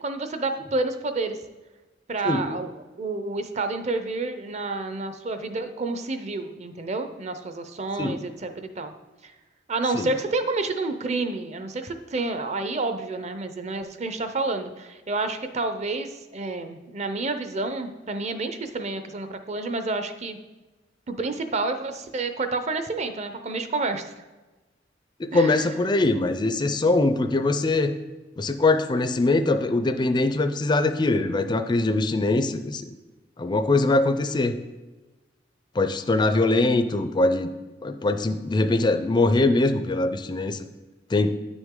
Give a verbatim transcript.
quando você dá plenos poderes para o, o Estado intervir na, na sua vida como civil, entendeu? Nas suas ações, Sim. etc e tal. A não Sim. ser que você tenha cometido um crime, a não ser que você tenha... Aí, óbvio, né? Mas não é isso que a gente está falando. Eu acho que talvez, é, na minha visão, para mim é bem difícil também a questão da Cracolândia, mas eu acho que o principal é você cortar o fornecimento, né? Para começo de conversa. Começa por aí, mas esse é só um, porque você, você corta o fornecimento, o dependente vai precisar daquilo, ele vai ter uma crise de abstinência, alguma coisa vai acontecer. Pode se tornar violento, pode, pode de repente morrer mesmo pela abstinência. Tem